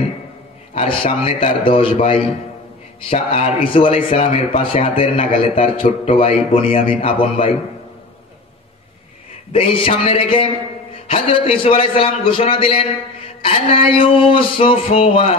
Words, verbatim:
আর সামনে তার দশ ভাই, আর ইসুফ আলাইহিস সালামের পাশে হাতের নাগালে তার ছোট্ট ভাই বনিয়ামিন, আপন ভাই। এই সামনে রেখে হযরত ইসুফ আলাইহিস সালাম ঘোষণা দিলেন, আনা ইউসুফ ওয়া